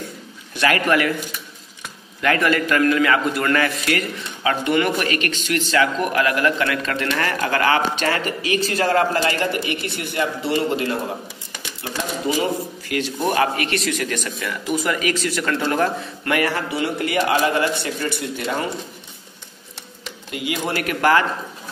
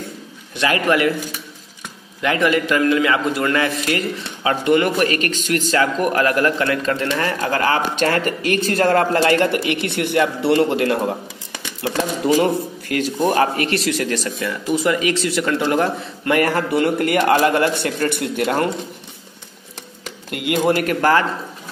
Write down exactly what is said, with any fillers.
Right वाले right वाले terminal में आपको जोड़ना है फेज और दोनों को एक एक स्विच से आपको अलग अलग कनेक्ट कर देना है। अगर आप चाहें तो एक स्विच अगर आप लगाएगा तो एक ही स्विच से आप दोनों को देना होगा, मतलब दोनों फेज को आप एक ही स्विच से दे सकते हैं। तो उस पर एक स्विच से कंट्रोल होगा। मैं यहाँ दोनों के लिए अलग अलग सेपरेट स्विच दे रहा हूँ। तो ये होने के बाद